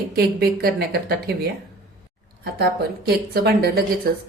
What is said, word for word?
Cake bake करण्याकरता ठेवूया. आता आपण केकचं भांडं लगेचच